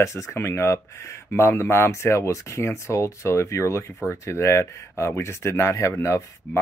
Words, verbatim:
is coming up. Mom to Mom sale was canceled, so if you were looking forward to that, uh, we just did not have enough